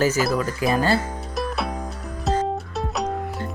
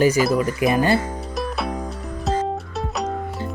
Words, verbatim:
Apply ചെയ്ത് കൊടുക്കുകയാണ്.